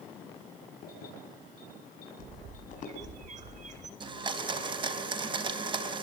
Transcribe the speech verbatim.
(no speech)